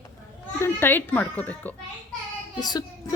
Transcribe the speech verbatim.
ಇದನ್ನು ಟೈಟ್ ಮಾಡ್ಕೋಬೇಕು. ಈ ಸುತ್ತ